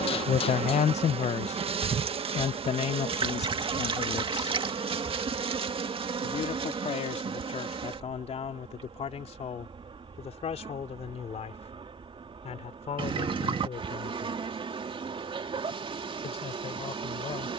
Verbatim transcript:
with our hands in hers, and the name of Jesus on her lips. The beautiful prayers of the church had gone down with the departing soul to the threshold of the new life, and had followed it into eternity. Just as they often will,